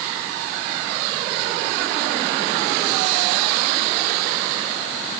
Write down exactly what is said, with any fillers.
(no speech)